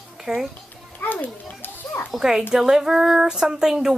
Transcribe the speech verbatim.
Okay. Okay, deliver something to